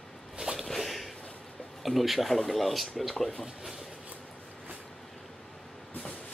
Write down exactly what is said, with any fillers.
I'm not sure how long it lasts, but it's quite fun.